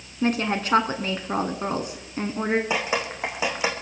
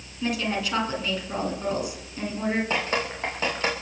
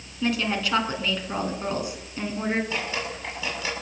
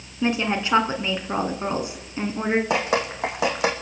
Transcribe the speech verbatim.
Mitya had chocolate made for all the girls, and ordered